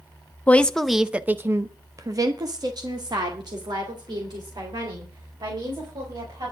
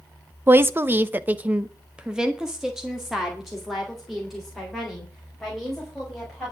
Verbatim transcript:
Boys believe that they can prevent the stitch in the side, which is liable to be induced by running, by means of holding a pebble